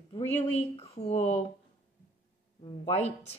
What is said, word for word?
really cool white